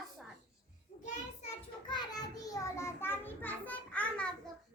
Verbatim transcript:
Gençler çok ara diyorlar. Ben bir paset anlattım.